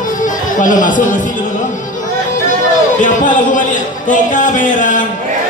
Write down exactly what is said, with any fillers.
Kalau masuk mesti dulu dong. Siapa lagu balik? Koka Berang.